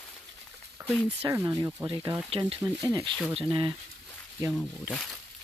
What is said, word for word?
Queen's Ceremonial Bodyguard, Gentleman in Extraordinaire, Young and Warder.